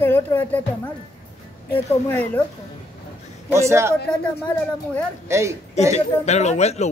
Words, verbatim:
El otro la trata mal. Es como es el loco. O el sea, loco trata mal a la mujer. Ey, y te, pero lo bueno...